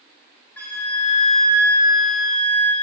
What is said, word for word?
(no speech)